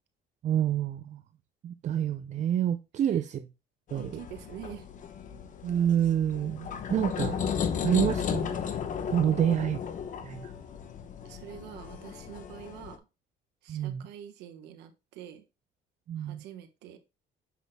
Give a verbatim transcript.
ああ、だよね。大きいですよ、やっぱ大きいり。ですね。うーん。なんか、ありましたこの出会いみたいな。それが私の場合は、社うん。会人になってうん。初めて